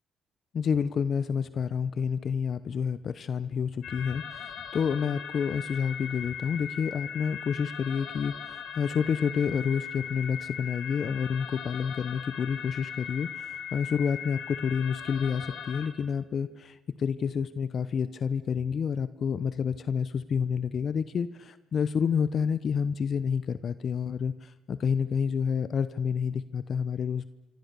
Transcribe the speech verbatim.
जी, बिल्कुल, मैं समझ पा रहा हूँ कहीं न कहीं आप जो है परेशान भी हो चुकी हैं। तो मैं आपको अ, सुझाव भी दे देता हूँ। देखिए, आप ना कोशिश करिए कि अ, छोटे-छोटे अ, रोज़ के अपने लक्ष्य बनाइए और उनको पालन करने की पूरी कोशिश करिए। अ, शुरुआत में आपको थोड़ी मुश्किल भी आ सकती है, लेकिन आप एक तरीके से उसमें काफ़ी अच्छा भी करेंगी और आपको मतलब अच्छा महसूस भी होने लगेगा। देखिए, अ, शुरू में होता है ना कि हम चीज़ें नहीं कर पाते और अ, कहीं न कहीं जो है अर्थ हमें नहीं दिख पाता हमारे रोज़